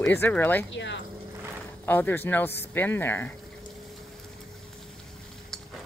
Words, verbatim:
Is it really? Yeah. Oh, there's no spin there.